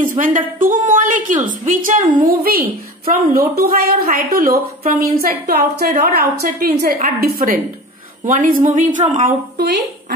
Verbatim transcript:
is when the two molecules which are moving from low to high or high to low, from inside to outside or outside to inside are different. One is moving from out to in